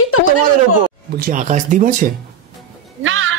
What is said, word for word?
তোমাদের উপর বলছি আকাশদ্বীপ আছে না